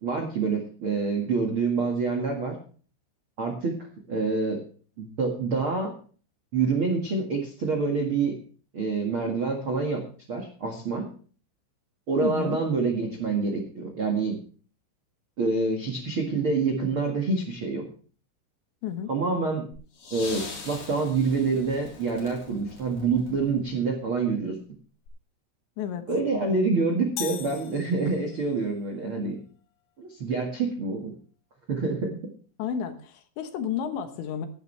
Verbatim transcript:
var ki böyle e, gördüğüm bazı yerler var. Artık e, da, dağa yürümen için ekstra böyle bir e, merdiven falan yapmışlar. Asma. Hı hı. Oralardan böyle geçmen gerekiyor. Yani e, hiçbir şekilde yakınlarda hiçbir şey yok. Hı hı. Tamamen e, çıplak dağ zirvelerine yerler kurmuşlar. Bulutların içinde falan yürüyorsun. Evet. Böyle yerleri gördükçe ben şey oluyorum böyle hani burası gerçek mi oğlum? Aynen. Ya işte bundan bahsediyorum.